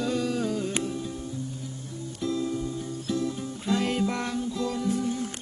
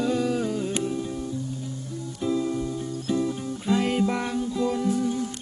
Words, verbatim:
ใครบางคน